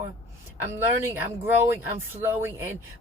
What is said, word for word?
I'm learning, I'm growing, I'm flowing, and